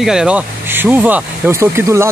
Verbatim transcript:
E galera, ó, chuva, eu estou aqui do lado